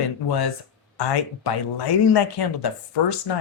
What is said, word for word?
was I, by lighting that candle that first night,